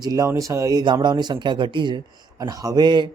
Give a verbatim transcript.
જિલ્લાઓની એ ગામડાઓની સંખ્યા ઘટી છે અને હવે